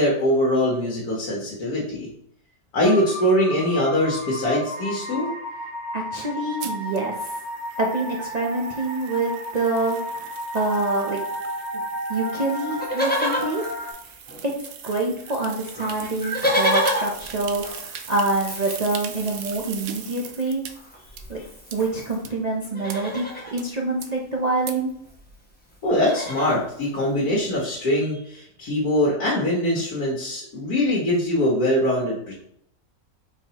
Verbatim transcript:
their overall musical sensitivity. Are you exploring any others besides these two? Actually, yes. I've been experimenting with the uh, like ukulele recently. It's great for understanding chord structure and rhythm in a more immediate way, like which complements melodic instruments like the violin. Oh, that's smart. The combination of string, keyboard, and wind instruments really gives you a well rounded